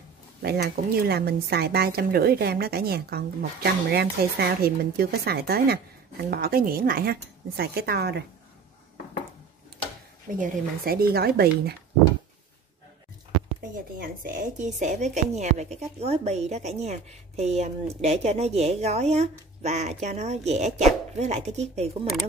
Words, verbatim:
Vậy là cũng như là mình xài ba trăm rưỡi gram đó cả nhà. Còn một trăm gram xay sao thì mình chưa có xài tới nè. Thành bỏ cái nhuyễn lại ha. Mình xài cái to rồi. Bây giờ thì mình sẽ đi gói bì nè. Bây giờ thì Hạnh sẽ chia sẻ với cả nhà về cái cách gói bì đó cả nhà. Thì để cho nó dễ gói á, và cho nó dễ chặt với lại cái chiếc bì của mình nó